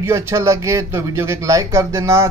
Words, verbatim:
Video अच्छा लगे तो वीडियो को एक लाइक कर देना।